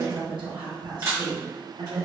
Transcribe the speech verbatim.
stayed up until half past eight. And then